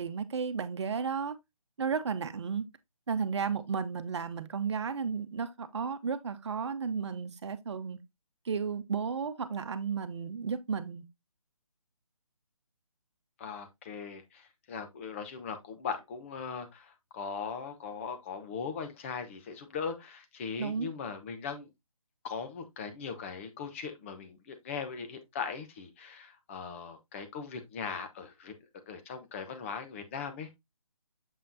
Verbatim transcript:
Thì mấy cái bàn ghế đó nó rất là nặng, nên thành ra một mình mình làm, mình con gái nên nó khó rất là khó nên mình sẽ thường kêu bố hoặc là anh mình giúp mình. Ô kê. Thế là, ừ, nói chung là cũng bạn cũng, ơ, có có có bố có anh trai thì sẽ giúp đỡ. Thế Đúng. nhưng mà mình đang có một cái nhiều cái câu chuyện mà mình hiện nghe đến hiện tại ấy, thì, ờ, cái công việc nhà ở Việt ở ở trong cái văn hóa Việt Nam ấy